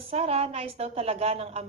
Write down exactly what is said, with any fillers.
Sara, nais daw talaga ng ama